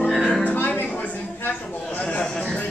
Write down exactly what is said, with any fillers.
Your timing was impeccable.